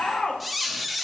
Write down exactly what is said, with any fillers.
(no speech)